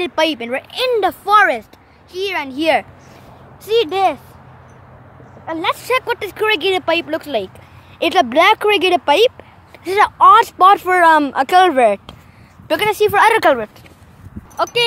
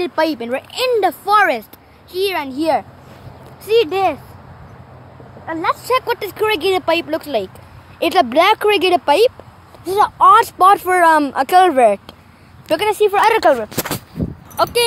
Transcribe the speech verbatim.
pipe and we're in the forest. Here and here. See this. And let's check what this corrugated pipe looks like. It's a black corrugated pipe. This is an odd spot for um a culvert. We're gonna see for other culverts. Okay.